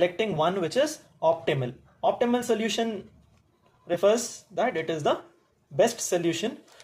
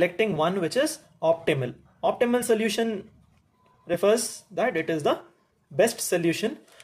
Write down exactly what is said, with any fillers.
selecting one which is optimal. Optimal solution refers that it is the best solution